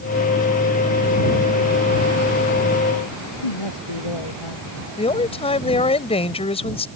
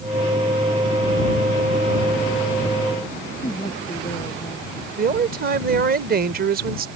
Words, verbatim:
The only time they are in danger is when